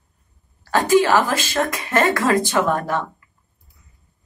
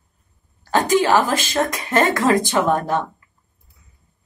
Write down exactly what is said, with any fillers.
अति आवश्यक है घर छवाना।